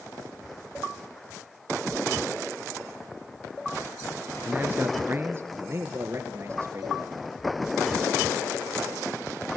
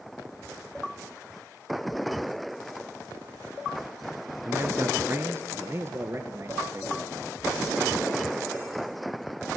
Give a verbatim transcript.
And there's the train. I think it's well recognized.